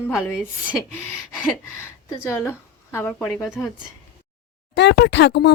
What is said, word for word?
ভালো এসছে। তো চলো আবার পরে কথা হচ্ছে। তারপর ঠাকুমা